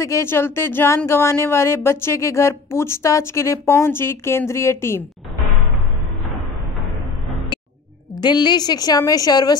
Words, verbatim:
के चलते जान गंवाने वाले बच्चे के घर पूछताछ के लिए पहुंची केंद्रीय टीम। दिल्ली शिक्षा में सर्व